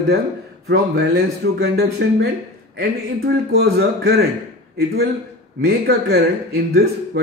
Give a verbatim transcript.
them from valence to conduction band, and it will cause a current. It will make a current in this